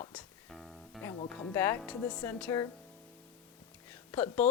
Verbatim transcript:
And we'll come back to the center. Put both